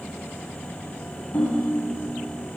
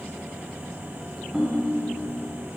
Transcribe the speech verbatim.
(no speech)